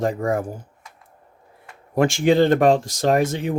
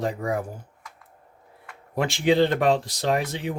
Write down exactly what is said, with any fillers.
that gravel. Once you get it about the size that you